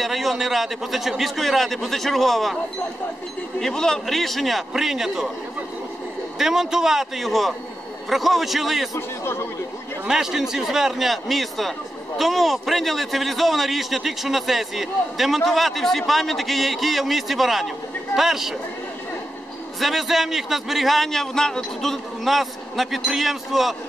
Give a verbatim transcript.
Районної ради, міської ради позачергова, і було рішення прийнято демонтувати його, враховуючи лист мешканців звернення міста. Тому прийняли цивілізоване рішення тільки що на сесії демонтувати всі пам'ятники, які є в місті Баранів. Перше, завеземо їх на зберігання в нас на підприємство